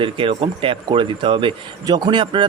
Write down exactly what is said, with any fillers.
এরকম ট্যাপ করে দিতে হবে। যখনই আপনারা